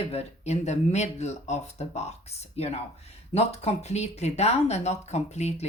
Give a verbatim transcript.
in the middle of the box, you know, not completely down and not completely